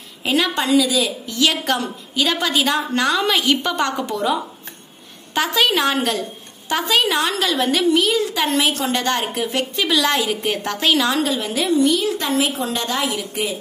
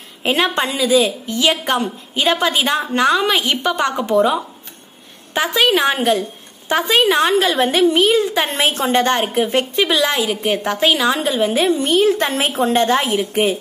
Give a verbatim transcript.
என்ன பண்ணுது? இயக்கம். இத பத்தி தான் நாம இப்ப பார்க்க போறோம். தசை நாண்கள். தசை நாண்கள் வந்து மீள்தன்மை கொண்டதா இருக்கு, ஃபிளெக்சிபிளா இருக்கு. தசை நாண்கள் வந்து மீள்தன்மை கொண்டதா இருக்கு.